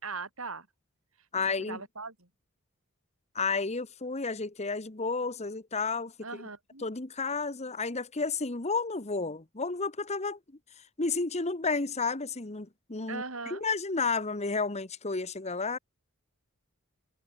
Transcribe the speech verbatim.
Ah, tá. Você Aí, ficava sozinha. aí eu fui, ajeitei as bolsas e tal, fiquei Aham. toda em casa. Ainda fiquei assim, vou ou não vou? Vou ou não vou? Porque eu tava me sentindo bem, sabe? Assim, não, não Aham. imaginava me- realmente que eu ia chegar lá.